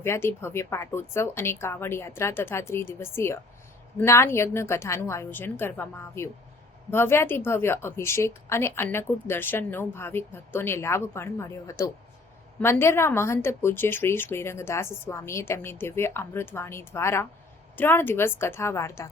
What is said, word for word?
ભવ્યાતિભવ્ય પાટોત્સવ અને કાવડ યાત્રા તથા ત્રિદિવસીય જ્ઞાન યજ્ઞ કથાનું આયોજન કરવામાં આવ્યું. ભવ્યાતિભવ્ય અભિષેક અને અન્નકૂટ દર્શનનો ભાવિક ભક્તોને લાભ પણ મળ્યો હતો. મંદિરના મહંત પૂજ્ય શ્રી શ્રીરંગદાસ સ્વામીએ તેમની દિવ્ય અમૃતવાણી દ્વારા ત્રણ દિવસ કથા વાર્તા